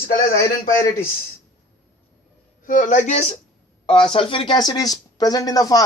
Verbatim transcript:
called as iron pyrites. So like this, uh, sulfuric acid is present in the form